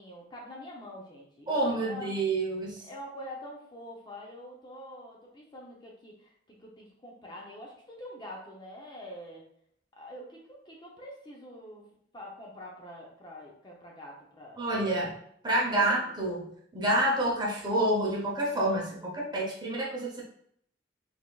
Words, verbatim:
Cabe na minha mão, gente. Oh, Então meu é Deus. uma coisa tão fofa. Eu tô, tô pensando no que, que, que, que eu tenho que comprar, né? Eu acho que tu tem um gato, né? Ah, O que, que, o que que eu preciso pra comprar pra, pra, pra gato? Pra... Olha, para gato, gato ou cachorro, de qualquer forma, assim, qualquer pet, primeira coisa que você